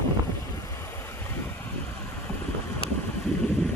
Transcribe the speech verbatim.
(no speech)